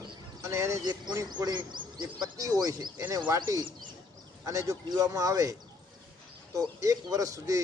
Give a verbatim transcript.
અને એને જે કુણી કુણી જે પત્તી હોય છે એને વાટી અને જો પીવામાં આવે તો એક વર્ષ સુધી